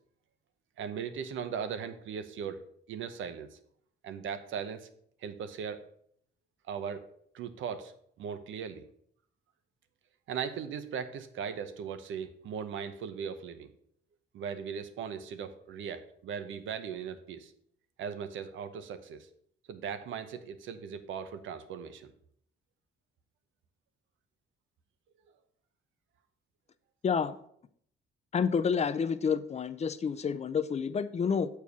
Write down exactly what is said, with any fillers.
And meditation, on the other hand, creates your inner silence, and that silence helps us hear our true thoughts more clearly. And I feel this practice guide us towards a more mindful way of living, where we respond instead of react, where we value inner peace as much as outer success. So that mindset itself is a powerful transformation. Yeah, I'm totally agree with your point. Just you said wonderfully. But you know,